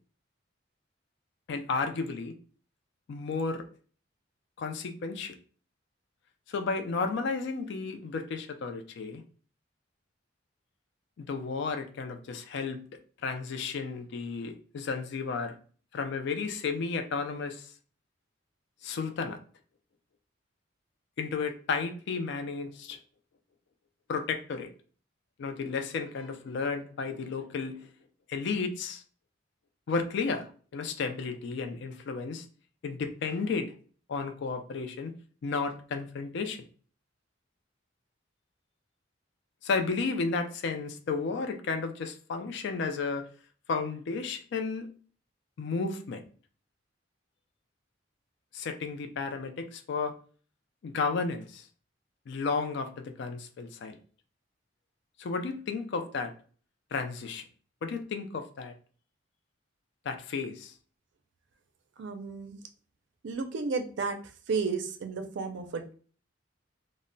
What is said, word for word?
and arguably more consequential. So, by normalizing the British authority, the war, it kind of just helped transition the Zanzibar from a very semi autonomous sultanate into a tightly managed protectorate. You know, the lesson kind of learned by the local elites were clear. You know, stability and influence, it depended on cooperation, not confrontation. So I believe in that sense, the war, it kind of just functioned as a foundational movement, setting the paramedics for governance long after the guns fell silent. So what do you think of that transition? What do you think of that that phase? Um, Looking at that phase in the form of a